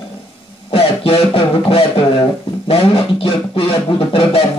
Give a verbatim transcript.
Так, я это выкладываю наушники, которые я буду продавать.